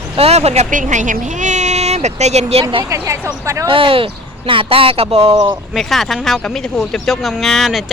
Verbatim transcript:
เออเพิ่นก็ปิ้งให้แฮมๆแบบใจเย็นๆบ่เออหน้าตาก็บ่แม่ค้าทั้งเฮาก็มีแต่ผู้จบๆงามๆน่ะ